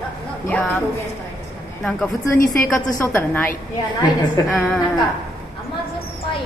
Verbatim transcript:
いやなんか普通に生活しとったらない。いやないです。なんか甘酸っぱい